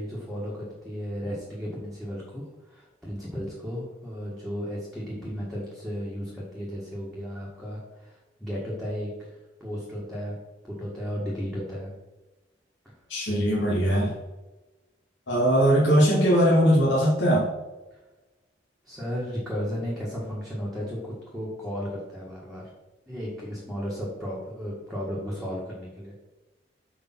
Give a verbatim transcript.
जो फॉलो करती है रेस्ट के प्रिंसिपल को प्रिंसिपल्स को जो H T T P methods use करती है। जैसे हो गया आपका गेट होता है, एक पोस्ट होता है, पुट होता है और डिलीट होता है। चलिए बढ़िया है। रिकर्शन के बारे में कुछ बता सकते हैं आप? सर रिकर्जन एक ऐसा फंक्शन होता है जो खुद को कॉल करता है बार बार एक स्मॉलर सब प्रॉब्लम को सॉल्व करने के लिए।